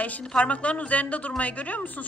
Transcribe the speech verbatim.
Şimdi parmaklarının üzerinde durmayı görüyor musunuz?